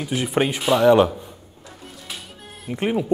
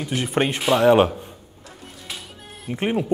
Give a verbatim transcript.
de frente para ela. Inclina um pouco.